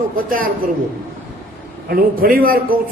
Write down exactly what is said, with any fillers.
પ્રચાર કરવો. અને હું ઘણી વાર કહું છું